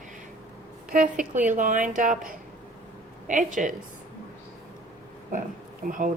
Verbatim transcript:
perfectly lined up edges. Well, I'm holding